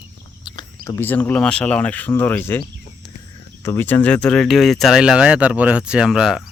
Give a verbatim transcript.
তো বিচনগুলো মাশাআল্লাহ অনেক সুন্দর হয়েছে। তো বিচন যেহেতু রেডি হয়ে চারাই লাগায় তারপরে হচ্ছে আমরা